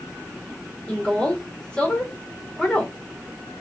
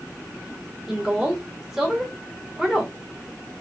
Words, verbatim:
In gold, silver, or no?